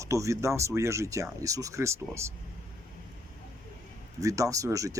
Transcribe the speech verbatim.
хто віддав своє життя. Ісус Христос віддав своє життя.